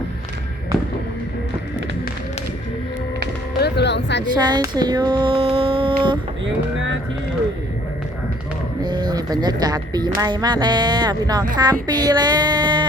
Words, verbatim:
ก็ลองซาดิใช่ใช่อยู่ยังหน้าที่นี่บรรยากาศปีใหม่มาแล้วพี่น้องข้ามปีแล้ว